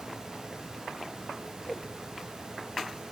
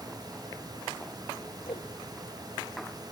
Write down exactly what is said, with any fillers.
(no speech)